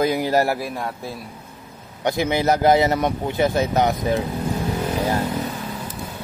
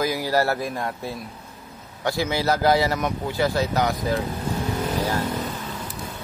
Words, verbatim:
yung ilalagay natin. Kasi may lagayan naman po siya sa itaas, sir. Ayan.